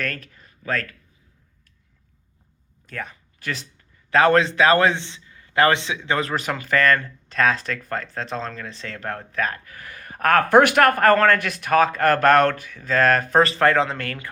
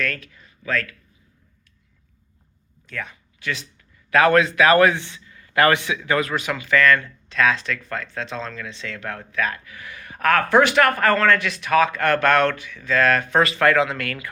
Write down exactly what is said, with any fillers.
think, like, yeah, just that was that was that was those were some fantastic fights. That's all I'm gonna say about that. Uh, first off, I want to just talk about the first fight on the main card.